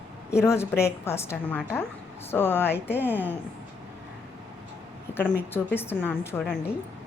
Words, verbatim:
ఈరోజు బ్రేక్ఫాస్ట్ అనమాట. సో అయితే ఇక్కడ మీకు చూపిస్తున్నాను చూడండి.